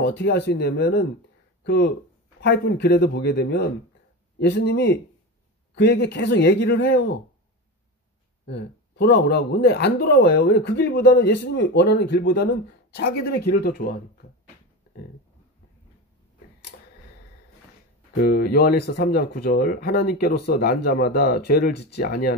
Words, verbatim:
어떻게 할 수 있냐면은 그 파이픈 그래도 보게 되면 예수님이 그에게 계속 얘기를 해요. 예, 돌아오라고. 근데 안 돌아와요. 왜냐면 그 길보다는, 예수님이 원하는 길보다는 자기들의 길을 더 좋아하니까. 예. 그 요한일서 삼 장 구 절, 하나님께로서 난 자마다 죄를 짓지 아니하는